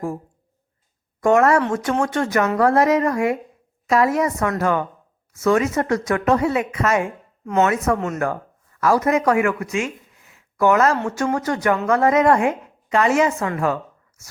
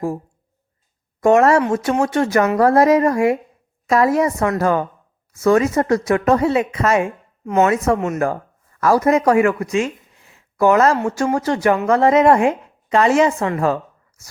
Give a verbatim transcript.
କୁ। କଳା ମୁଚୁମୁଚୁ ଜଙ୍ଗଲରେ ରହେ କାଳିଆ ଷଣ୍ଢ, ସୋରିଷଠୁ ଛୋଟ ହେଲେ ଖାଏ ମଣିଷ ମୁଣ୍ଡ। ଆଉ ଥରେ କହି ରଖୁଛି, କଳା ମୁଚୁମୁଚୁ ଜଙ୍ଗଲରେ ରହେ କାଳିଆ ଷଣ୍ଢ,